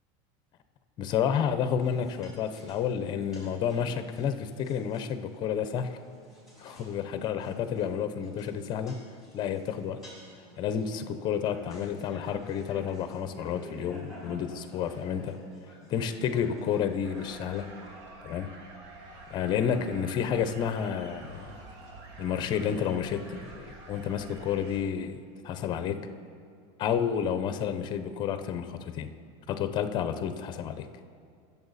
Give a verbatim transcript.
بصراحة هتاخد منك شوية وقت في الأول، لأن موضوع مشك في ناس بتفتكر إن مشك بالكورة ده سهل والحركات الحركات اللي بيعملوها في المدوشة دي سهلة. لا، هي بتاخد وقت. يعني لازم تمسك الكورة تقعد تعمل تعمل الحركة دي تلات أربع خمس مرات في اليوم لمدة أسبوع، فاهم أنت؟ تمشي تجري بالكورة دي مش سهلة. تمام. آه، لأنك إن في حاجة اسمها المارشيه، اللي أنت لو مشيت وأنت ماسك الكورة دي تتحسب عليك، أو لو مثلا مشيت بالكورة أكتر من خطوتين، الخطوة التالتة على طول تتحسب عليك.